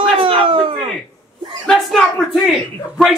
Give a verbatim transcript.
Let's not pretend. Let's not pretend. Grace